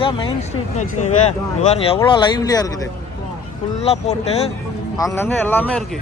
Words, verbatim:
Main ஸ்ட்ரீட்னு வச்சுக்கோங்க, பாருங்க எவ்வளோ லைவ்லியாக இருக்குது. ஃபுல்லாக போட்டு அங்கங்கே எல்லாமே இருக்குது.